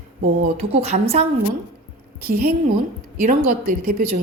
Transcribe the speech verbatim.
뭐 독후 감상문, 기행문 이런 것들이 대표적인